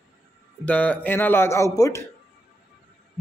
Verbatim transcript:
the analog output.